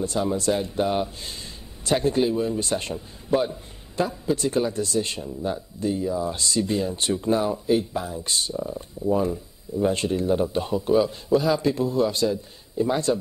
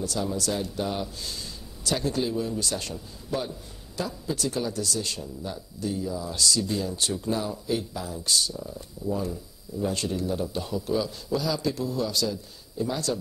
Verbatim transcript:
the time and said, uh, technically we're in recession. But that particular decision that the uh, C B N took, now eight banks, uh, one eventually let up the hook. Well, we have people who have said it might have